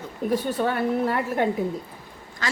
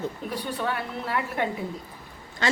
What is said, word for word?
ఇక చూసావా అన్నాటికి అంటుంది.